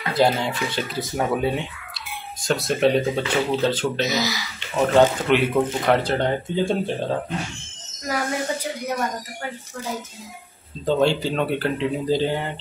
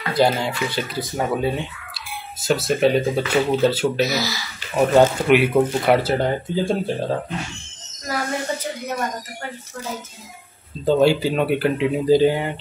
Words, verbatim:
जाना है फिर से कृष्णा को लेने। सबसे पहले तो बच्चों को उधर छोड़ देंगे और रात को रूही को बुखार चढ़ा है। तुझे तो नहीं चढ़ा रात में? ना मेरे को चढ़ने वाला था पर दवाई तीनों की कंटिन्यू दे रहे हैं।